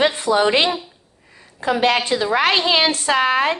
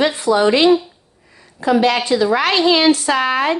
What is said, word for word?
it floating. Come back to the right hand side.